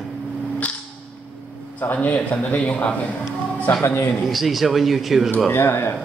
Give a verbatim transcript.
Sa kanya yun, sandali yung akin. Sa kanya yun. You can see yourself on YouTube as well. Yeah, yeah.